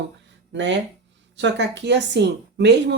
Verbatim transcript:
né? Só que aqui, assim, mesmo